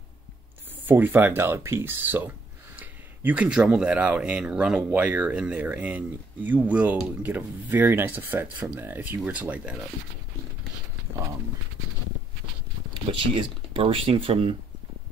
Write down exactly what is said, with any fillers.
forty-five dollar piece. So you can Dremel that out and run a wire in there, and you will get a very nice effect from that if you were to light that up. Um, but she is bursting from